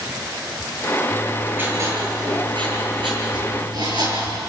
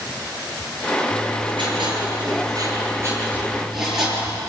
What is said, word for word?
(no speech)